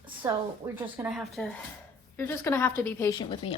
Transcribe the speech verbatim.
So we're just gonna have to, you're just gonna have to be patient with me